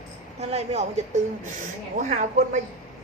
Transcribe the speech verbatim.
ถ้าไล่ไม่ออกมันจะตึงหนูหาคนมา